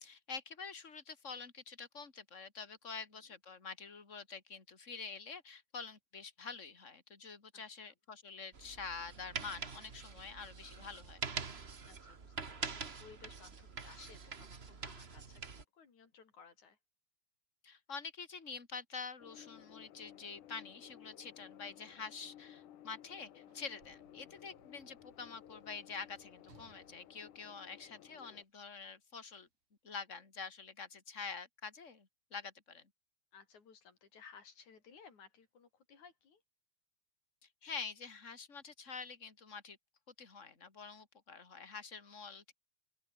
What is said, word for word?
একেবারে শুরুতে ফলন কিছুটা কমতে পারে, তবে কয়েক বছর পর মাটির উর্বরতা কিন্তু ফিরে এলে ফলন বেশ ভালোই হয়। তো জৈব চাষের আচ্ছা, ফসলের স্বাদ আর মান অনেক সময় আরো বেশি ভালো হয়। আচ্ছা বুঝতে পারলাম। তো পরিবেশ বান্ধব চাষে পোকামাকড় বা আগাছা কিভাবে করে নিয়ন্ত্রণ করা যায়? অনেকেই যে নিম পাতা, রসুন, মরিচের যে পানি সেগুলো ছেটান বা এই যে হাঁস মাঠে ছেড়ে দেন, এতে দেখবেন যে পোকামাকড় বা এই যে আগাছা কিন্তু কমে যায়। কেউ কেউ একসাথে অনেক ধরনের ফসল লাগান, যা আসলে গাছের ছায়া কাজে লাগাতে পারেন। আচ্ছা বুঝলাম। তো এই যে হাঁস ছেড়ে দিলে মাটির কোনো ক্ষতি হয় কি? হ্যাঁ, এই যে হাঁস মাঠে ছড়ালে কিন্তু মাটির ক্ষতি হয় না, বরং উপকার হয়। হাঁসের মল